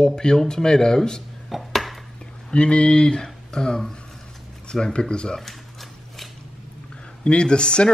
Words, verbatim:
peeled tomatoes. You need, um, let's see if I can pick this up. You need the center